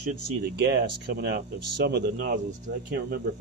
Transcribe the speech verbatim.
should see the gas coming out of some of the nozzles. I can't remember if